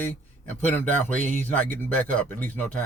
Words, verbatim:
and put him down where he's not getting back up, at least no time.